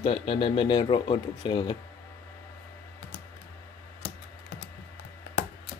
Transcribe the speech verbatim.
ja ne menee rodokselle.